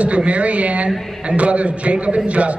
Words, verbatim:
Sister Mary Ann and brothers Jacob and Justin.